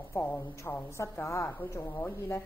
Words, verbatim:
防床蝨㗎，佢仲可以咧